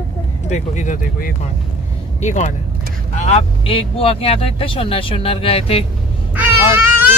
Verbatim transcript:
देखो इधर देखो, ये कौन है? ये कौन है? आप एक बुआ के यहाँ तो इतने सुन्नर सुन्नर गए थे और